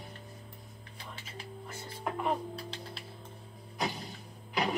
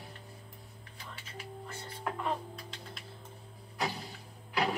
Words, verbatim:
What's this? Oh.